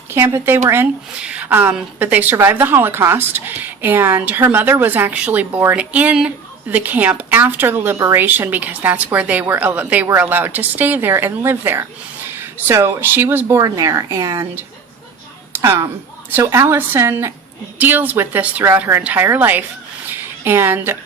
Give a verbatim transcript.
camp that they were in, um, but they survived the Holocaust, and her mother was actually born in the camp after the liberation because that's where they were they were allowed to stay there and live there. So she was born there, and um, so Allison deals with this throughout her entire life. And